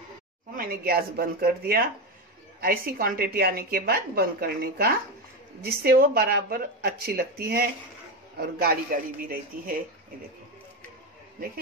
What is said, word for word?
तो मैंने गैस बंद कर दिया। ऐसी क्वांटिटी आने के बाद बंद करने का, जिससे वो बराबर अच्छी लगती है और गाढ़ी गाढ़ी भी रहती है। ये देखो, देखिए।